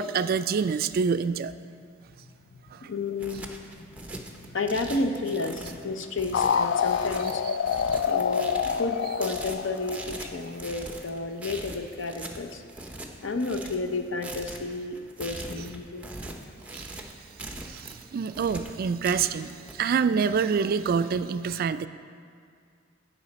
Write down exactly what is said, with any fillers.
What other genres do you enjoy? Mm, I dabble in thrillers, mysteries, and sometimes uh, good contemporary fiction with uh, relatable characters. I'm not really fantasy person. Mm, oh, interesting. I have never really gotten into fantasy.